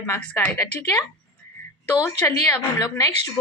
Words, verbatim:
Marks का आएगा, ठीक है। तो चलिए अब हम लोग नेक्स्ट